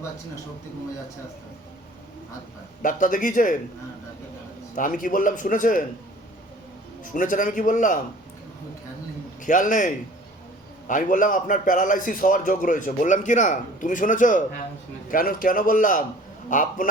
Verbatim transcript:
পাচ্ছি না, শক্তি কমে যাচ্ছে আস্তে আস্তে, হাত পা। ডাক্তার দেখিয়েছেন? হ্যাঁ ডাক্তার দেখাচ্ছি। তা আমি কি বললাম শুনেছেন? শুনেছেন আমি কি বললাম? খেয়াল নেই। আমি বললাম আপনার প্যারালাইসিস হওয়ার যোগ রয়েছে, বললাম কি না? তুমি শুনেছো? কেন কেন বললাম? আপনার